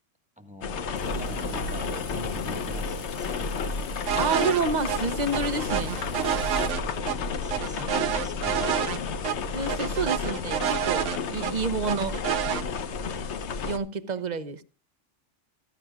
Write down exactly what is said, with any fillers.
ああ、でもまあ数千ドルですね。数千、そうですね。ちょっといい、いい方のよん桁ぐらいです。